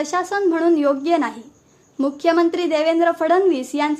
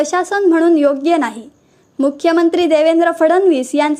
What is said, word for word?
प्रशासन म्हणून योग्य नाही. मुख्यमंत्री देवेंद्र फडणवीस यांचे